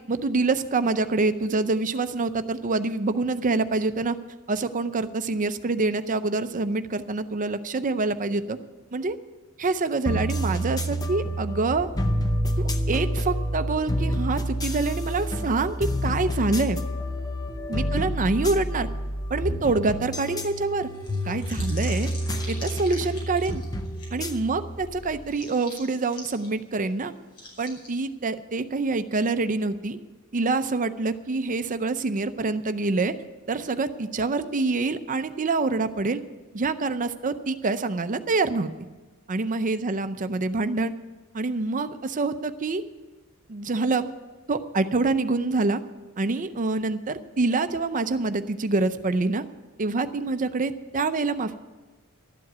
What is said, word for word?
मग तू दिलंस का माझ्याकडे? तुझा जर विश्वास नव्हता तर तू आधी बघूनच घ्यायला पाहिजे होतं ना. असं कोण करतं सीनियर्सकडे देण्याच्या अगोदर सबमिट करताना तुला लक्ष द्यावायला पाहिजे होतं. म्हणजे हे सगळं झालं आणि माझं असं की अगं, तू एक फक्त बोल की हां, चुकी झाली आणि मला सांग की काय झालंय? मी तुला नाही ओरडणार, पण मी तोडगा तर काढीन त्याच्यावर. काय झालंय ते तर सोल्युशन काढेन आणि मग त्याचं काहीतरी अ, पुढे जाऊन सबमिट करेन ना. पण ती त्या ते काही ऐकायला रेडी नव्हती. तिला असं वाटलं की हे सगळं सीनियरपर्यंत गेलंय, तर सगळं तिच्यावरती येईल आणि तिला ओरडा पडेल. ह्या कारणास्तव ती काय सांगायला तयार नव्हती. आणि मग हे झालं आमच्यामध्ये भांडण आणि मग असं होतं की झालं, तो आठवडा निघून झाला आणि अ, नंतर तिला जेव्हा माझ्या मदतीची गरज पडली ना, तेव्हा ती माझ्याकडे त्यावेळेला माफ